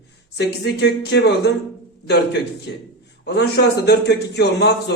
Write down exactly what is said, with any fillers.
sekizi kök ikiye böldüm. dört kök iki. O zaman şu aslında dört kök iki olmak zorunda.